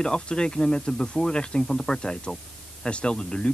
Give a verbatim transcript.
af te rekenen met de bevoorrechting van de partijtop. Hij stelde de